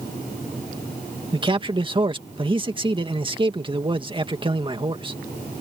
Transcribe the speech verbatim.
We captured his horse, but he succeeded in escaping to the woods after killing my horse.